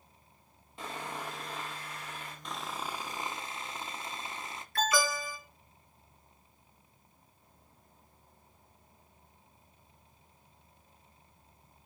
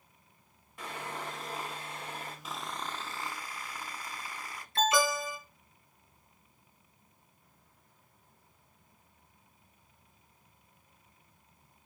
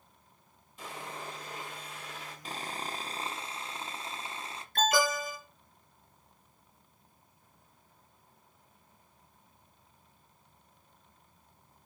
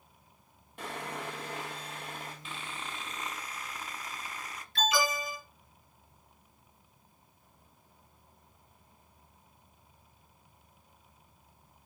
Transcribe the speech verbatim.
(no speech)